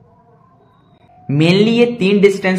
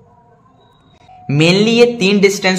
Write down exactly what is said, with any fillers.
mainly ये तीन distance